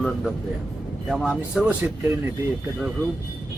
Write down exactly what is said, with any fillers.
त्यामुळे आम्ही सर्व शेतकरी नेते एकत्र होऊन